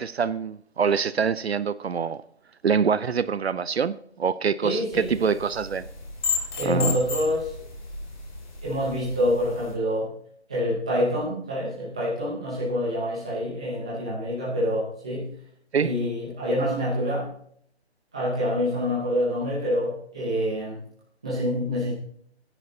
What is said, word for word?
te están o les están enseñando como lenguajes de programación o qué, cos- sí, sí. qué tipo de cosas ven? Eh, nosotros hemos visto, por ejemplo, el Python, ¿sabes? El Python, no sé cómo lo llamáis ahí en Latinoamérica, pero sí. ¿Sí? Y hay una asignatura, a la que ahora mismo no me acuerdo el nombre, pero eh, nos, en- nos